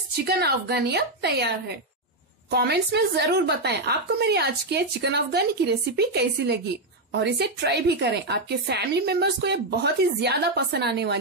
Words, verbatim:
Chicken अफगानिया तैयार है। Comments में जरूर बताएं आपको मेरी आज की चिकन अफगानी की रेसिपी कैसी लगी और इसे ट्राई भी करें। आपके फैमिली मेंबर्स को ये बहुत ही ज्यादा पसंद आने वाली